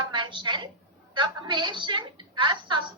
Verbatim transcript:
mention the patient as suspect.